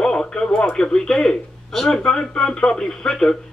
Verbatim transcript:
walk. I walk every day. And I'm, I'm, I'm probably fitter